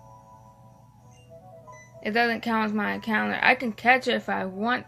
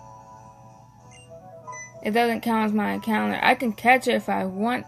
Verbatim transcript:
It doesn't count as my calendar. I can catch it if I want